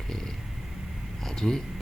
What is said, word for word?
Oke. Jadi